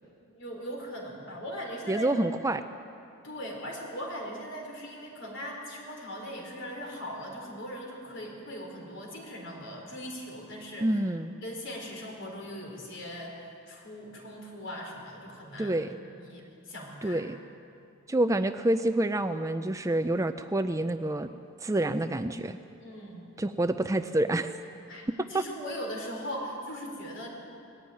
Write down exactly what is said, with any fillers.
有有可能吧，我感觉现节奏在很快。对，而且我感觉现在就是因为可能大家生活条件也是越来越好了，就很多人就可以会有很多精神上的追求，但是嗯，跟现实生活中又有一些出冲突啊什么的，就很难对一想不开。对，就我感觉科技会让我们就是有点儿脱离那个自然的感觉，嗯，就活得不太自然。哎，其实我有的时候就是觉得。